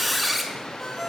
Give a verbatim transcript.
(no speech)